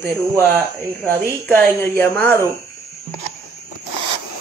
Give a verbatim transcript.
Perú radica en el llamado